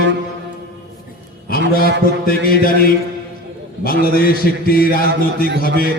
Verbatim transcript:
আমরা প্রত্যেকেই জানি বাংলাদেশ একটি রাজনৈতিকভাবে